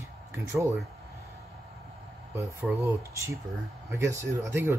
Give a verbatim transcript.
controller, but for a little cheaper. I guess it, I think it'll